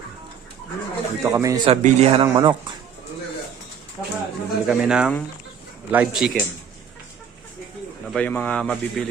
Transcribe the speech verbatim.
Dito kami sa bilihan ng manok. Bibili kami ng live chicken. Ano ba yung mga mabibili?